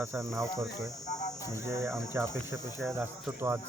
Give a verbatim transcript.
असं नाव करतो आहे, म्हणजे आमच्या अपेक्षेपेक्षा जास्त तो आज